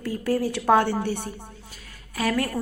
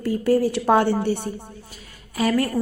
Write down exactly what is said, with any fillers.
ਪੀਪੇ ਵਿੱਚ ਪਾ ਦਿੰਦੇ ਸੀ। ਐਵੇਂ